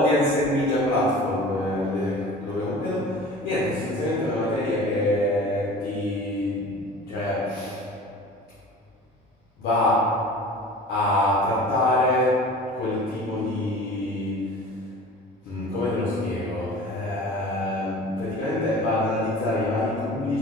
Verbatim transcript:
Audience media platform eh, dove lo vedo. Niente, sostanzialmente è una materia che ti, cioè, va a trattare quel tipo di... mm, come te lo spiego? Eh, praticamente va ad analizzare i vari